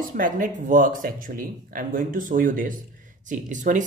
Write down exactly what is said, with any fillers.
This magnet works actually. I'm going to show you this. See, this one is